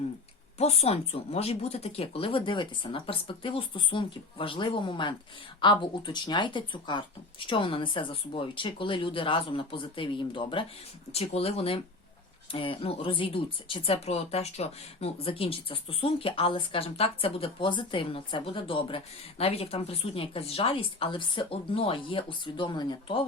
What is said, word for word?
По сонцю може бути таке, коли ви дивитеся на перспективу стосунків, важливий момент, або уточняйте цю карту, що вона несе за собою, чи коли люди разом на позитиві їм добре, чи коли вони ну, розійдуться, чи це про те, що ну, закінчаться стосунки, але, скажімо так, це буде позитивно, це буде добре. Навіть як там присутня якась жалість, але все одно є усвідомлення того,